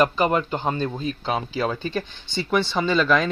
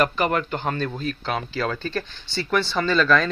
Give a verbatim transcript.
तब का वर्क तो हमने वही काम किया हुआ है, ठीक है। सीक्वेंस हमने लगाए